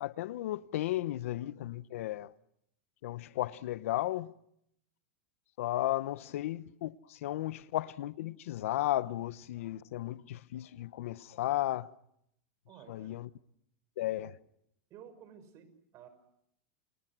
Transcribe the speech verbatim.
Até no tênis aí também, que é, que é um esporte legal. Só não sei tipo, se é um esporte muito elitizado ou se, se é muito difícil de começar. Isso aí é uma ideia. Eu comecei a